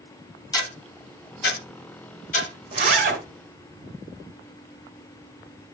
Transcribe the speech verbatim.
(no speech)